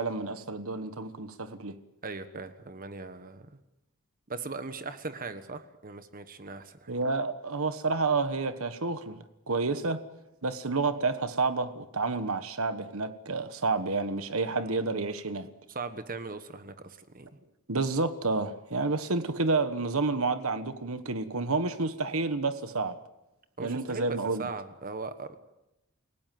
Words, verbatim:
فعلا من اسهل الدول اللي انت ممكن تسافر ليه. ايوه فعلا المانيا، بس بقى مش احسن حاجه صح؟ انا ما سمعتش انها احسن هي حاجه. هو الصراحة اه هي كشغل كويسة، بس اللغة بتاعتها صعبة والتعامل مع الشعب هناك صعب، يعني مش أي حد يقدر يعيش هناك. صعب تعمل اسره هناك اصلا يعني. بالظبط اه يعني، بس انتوا كده نظام المعادلة عندكم ممكن يكون هو مش مستحيل بس صعب. هو مش لأن انت مستحيل زي بس ما قلت. صعب. هو